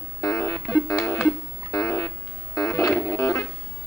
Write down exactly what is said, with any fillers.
(no speech)